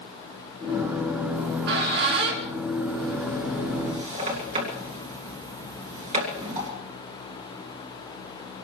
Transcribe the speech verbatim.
(no speech)